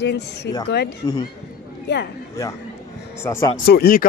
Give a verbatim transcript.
with yeah. God. Mm-hmm. Yeah. Yeah. Sasa. So,